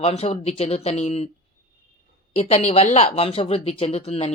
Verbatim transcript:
వంశవృద్ధి చెందుతని ఇతని వల్ల వంశవృద్ధి చెందుతుందని